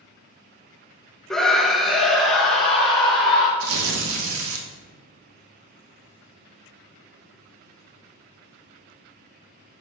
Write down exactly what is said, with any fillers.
(no speech)